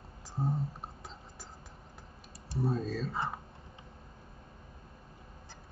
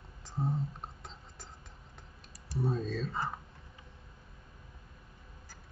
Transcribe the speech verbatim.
Так, так, так, так. Наверх.